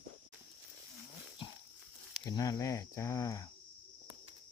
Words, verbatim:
เป็นหน้าแรกจ้า